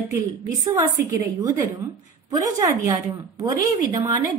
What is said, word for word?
விசுவாசிக்கிற யூதரும் புறஜாதியாரும் ஒரே விதமான